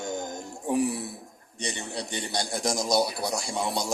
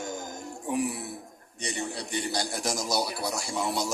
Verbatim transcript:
um diyelim diyelim الأذان الله أكبر رحمهم الله.